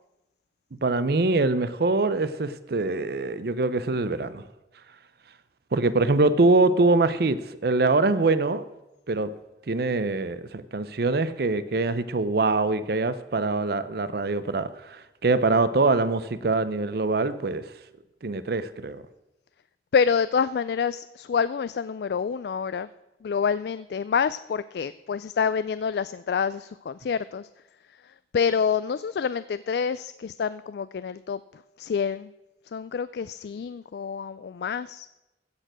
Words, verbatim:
Para mí el mejor es este, yo creo que es el del verano. Porque, por ejemplo, tuvo, tuvo más hits. El de ahora es bueno, pero tiene, o sea, canciones que, que hayas dicho wow y que hayas parado la, la radio para que haya parado toda la música a nivel global, pues tiene tres, creo. Pero de todas maneras, su álbum está número uno ahora, globalmente. Más porque pues está vendiendo las entradas de sus conciertos. Pero no son solamente tres que están como que en el top cien. Son creo que cinco o o más.